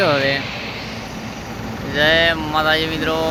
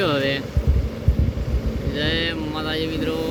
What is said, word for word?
હવે જય માતાજી મિત્રો.